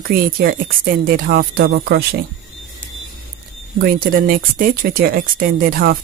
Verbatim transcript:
create your extended half double crochet. Go into the next stitch with your extended half